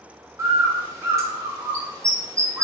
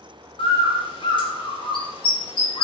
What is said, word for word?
(no speech)